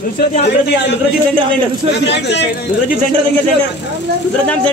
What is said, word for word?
Nusrat Nusrat centre centre Nusrat centre centre